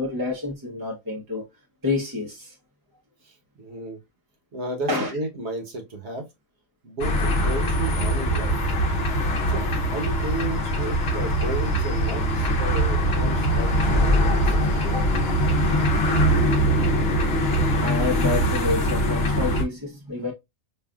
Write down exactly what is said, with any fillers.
lessons in not being too precious. Mhm. Uh, that's a great mindset to have, both emotional and in life. So, how do parents make uh, goals and months uh, cross-functional sustainable? I try to make some functional pieces, even